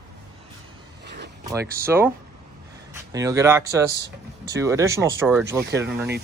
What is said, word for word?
like so. And you'll get access to additional storage located underneath